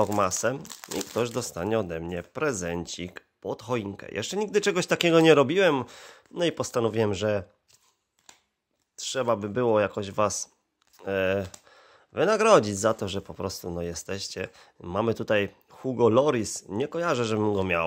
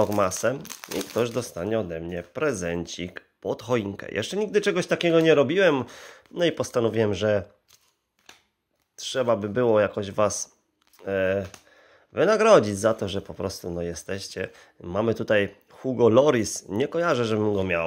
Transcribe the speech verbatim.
Vlogmasem i ktoś dostanie ode mnie prezencik pod choinkę. Jeszcze nigdy czegoś takiego nie robiłem, no i postanowiłem, że trzeba by było jakoś Was e, wynagrodzić za to, że po prostu no jesteście. Mamy tutaj Hugo Lloris, nie kojarzę, żebym go miał.